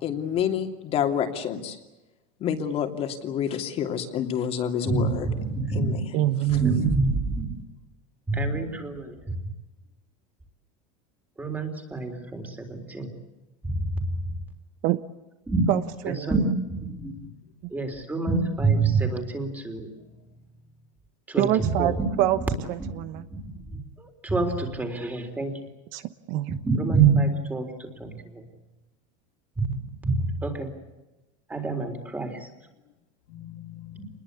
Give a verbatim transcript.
in many directions. May the Lord bless the readers, hearers, and doers of his word. Amen. Amen. I read Romans. Romans five from seventeen. From twelve to twenty. Yes, Romans five, seventeen to twenty-four. Romans five, twelve to twenty-one, ma'am. twelve to twenty-one, thank you. Thank you. Romans five, twelve to twenty-one. Okay. Adam and Christ.